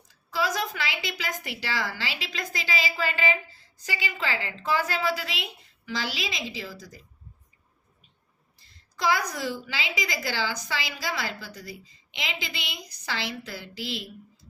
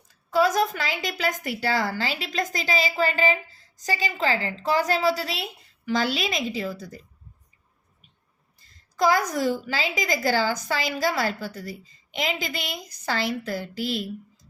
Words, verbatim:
cos of ninety plus theta, ninety plus theta A quadrant, second quadrant, cos ఏమవుతుంది మళ్ళీ negative అవుతుంది, cos ninety దగ్గర sin గా మారిపోతుంది, ఏంటిది sin thirty,